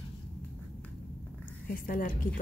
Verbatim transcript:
Ahí está el arquito.